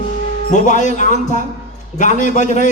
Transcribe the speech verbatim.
mobile on था, गाने बज रहे